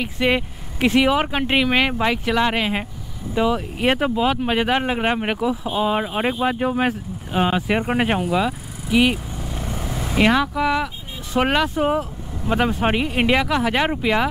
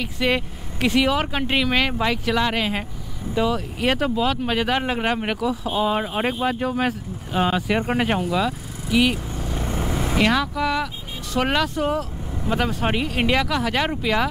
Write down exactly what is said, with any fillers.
Bike से किसी और कंट्री में बाइक चला रहे हैं, तो ये तो बहुत मज़ेदार लग रहा है मेरे को। और और एक बात जो मैं शेयर करना चाहूँगा कि यहाँ का सोलह सौ मतलब सॉरी इंडिया का हज़ार रुपया